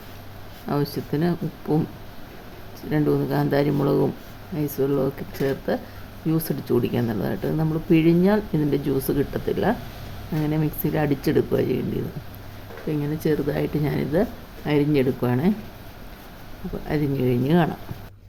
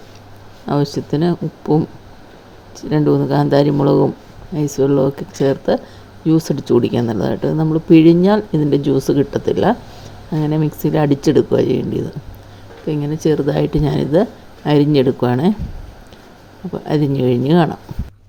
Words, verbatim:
ആവശ്യത്തിന് ഉപ്പും രണ്ട് മൂന്ന് കാന്താരി മുളകും ഐസ് വെള്ളമൊക്കെ ചേർത്ത് ജ്യൂസ് അടിച്ച് കുടിക്കാൻ നല്ലതായിട്ട്. നമ്മൾ പിഴിഞ്ഞാൽ ഇതിൻ്റെ ജ്യൂസ് കിട്ടത്തില്ല, അങ്ങനെ മിക്സിയിൽ അടിച്ചെടുക്കുക ചെയ്യേണ്ടത്. അപ്പോൾ ഇങ്ങനെ ചെറുതായിട്ട് ഞാനിത് അരിഞ്ഞെടുക്കുകയാണ്. അപ്പോൾ അരിഞ്ഞു കഴിഞ്ഞ് കാണാം.